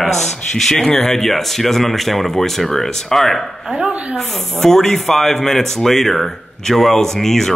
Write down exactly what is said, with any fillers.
Yes, um, she's shaking her head yes. She doesn't understand what a voiceover is. All right. I don't have a voiceover. forty-five minutes later, Joelle's knees are